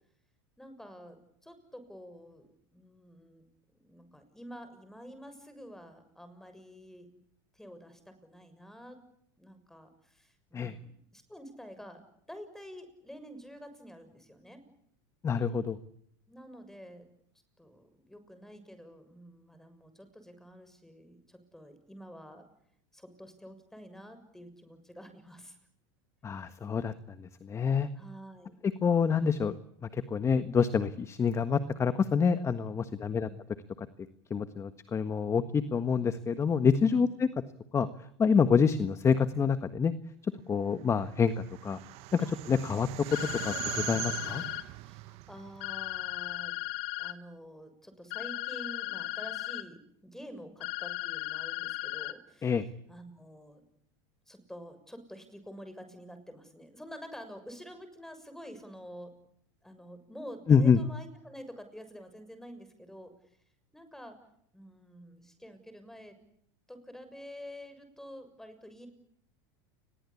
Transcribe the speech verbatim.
なんか、ちょっとこう、うーん、なんか今今今すぐはあんまり手を出したくないな、なんか、まあ、ええ。試験自体がだいたい例年じゅうがつにあるんですよね。なるほど。なので、ちょっと良くないけど、うん、まだもうちょっと時間あるし、ちょっと今はそっとしておきたいなっていう気持ちがあります。ああ、そうだったんですね。やっぱりはい。こう、なんでしょう、ま、結構ね、どうしても必死に頑張ったからこそね、あの、もしダメだった時とかって気持ちの落ち込みも大きいと思うんですけれども、日常生活とか、ま、今ご自身の生活の中でね、ちょっとこう、まあ、変化とか、なんかちょっとね、変わったこととかってございますか？ああ、あの、ちょっと最近、まあ、新しいゲームを買ったっていうのもあるんですけど、ええ。あの、ちょっとちょっと引きこもりがちになってますね。そんななんかあの、後ろ向きなすごいその、あの、もううんうん。誰とも会いたくないとかっていうやつでは全然ないんですけど、なんか、うーん、試験受ける前と比べると割といい